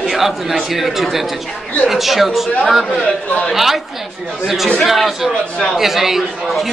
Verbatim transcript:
of the nineteen eighty-two vintage. It showed superbly. I think the two thousand is a